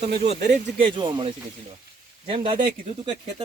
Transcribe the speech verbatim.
તમે જુઓ દરેક જગ્યાએ જોવા મળે છે કે ચીલવા. જેમ દાદાએ કીધું હતું કે ખેતર